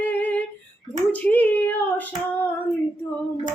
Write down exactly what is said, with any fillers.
বুঝিও শান্ত